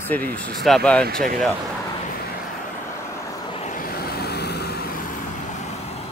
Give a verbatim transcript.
City, you should stop by and check it out.